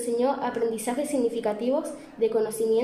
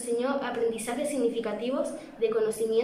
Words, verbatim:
Enseñó aprendizajes significativos de conocimiento